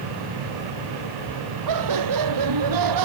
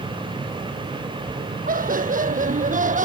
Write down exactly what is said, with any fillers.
(no speech)